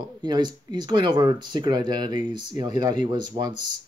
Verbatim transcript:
you know, he's he's going over secret identities. You know, he thought he was once